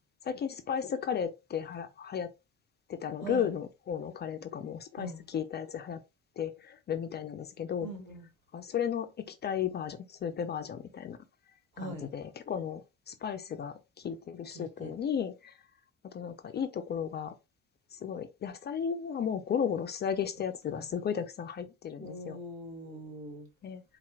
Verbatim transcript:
最近スパイスカレーっては流行ってたの、うん、ルーの方のカレーとかもスパイス効いたやつ流行ってるみたいなんですけど、うん、それの液体バージョン、スープバージョンみたいな感じで、はい、結構のスパイスが効いてるスープに、あとなんかいいところがすごい野菜はもうゴロゴロ素揚げしたやつがすごいたくさん入ってるんですよ。ね、